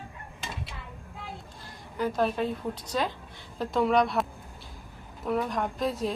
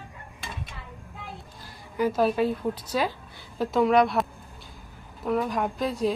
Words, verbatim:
তরকারি ফুটছে। তো তোমরা ভাব তোমরা ভাববে যে